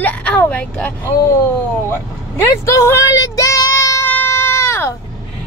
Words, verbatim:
Oh my god. Oh. There's the holiday.